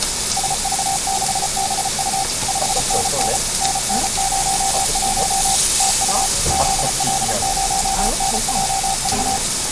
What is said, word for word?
응? 뭐? 밥 같이 있냐? 아니, 괜찮아.